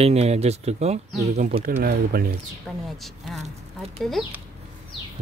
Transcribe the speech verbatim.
chain அட்ஜஸ்ட்டுக்கும் இதுக்கும் போட்டு நான் இது பண்ணியாச்சு பண்ணியாச்சு ஆ அடுத்தது